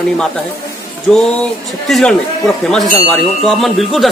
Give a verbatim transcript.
माता है जो छत्तीसगढ़ में पूरा फेमस है संगवारी हो, तो आप मन बिल्कुल